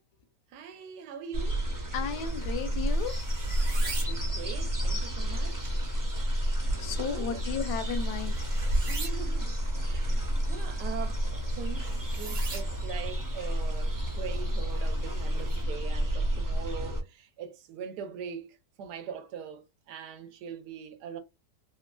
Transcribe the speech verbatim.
Hi, how are you? I am great. You? I'm great. Thank you so much. So, what do you have in mind? Yeah, uh, since since it's like uh, twenty-third of December today, and from tomorrow it's winter break for my daughter, and she'll be around.